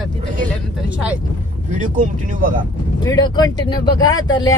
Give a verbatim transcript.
तिथे गेल्यानंतर शाळेत. व्हिडिओ कंटिन्यू बघा व्हिडिओ कंटिन्यू बघा तर